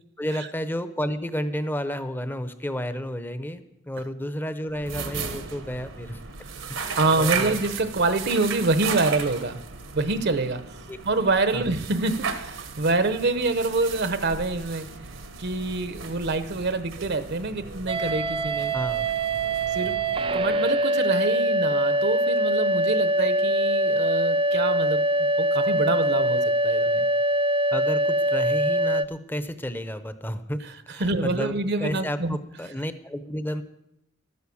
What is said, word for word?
मुझे लगता है जो क्वालिटी कंटेंट वाला होगा ना उसके वायरल हो जाएँगे और दूसरा जो रहेगा भाई वो तो गया फिर। हाँ, मतलब और जिसका क्वालिटी होगी वही वायरल होगा, वही चलेगा। एक और वायरल हाँ, वायरल में भी अगर वो हटा दें इसमें कि वो लाइक्स वगैरह दिखते रहते हैं ना कितने करे किसी ने, हाँ, सिर्फ कमेंट मतलब कुछ रहे ही ना, तो फिर मतलब मुझे लगता है कि अ, क्या मतलब वो काफ़ी बड़ा बदलाव हो सकता है इसमें। अगर कुछ रहे ही ना तो कैसे चलेगा बताओ? मतलब मतलब वीडियो में ना। कैसे आपको प नहीं एल्गोरिदम